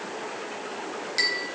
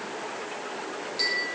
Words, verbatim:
(no speech)